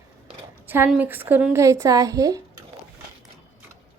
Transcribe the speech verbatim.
छान मिक्स करून घ्यायचं आहे.